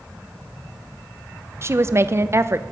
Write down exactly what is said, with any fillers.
She was making an effort